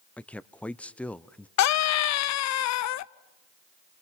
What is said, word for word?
I kept quite still and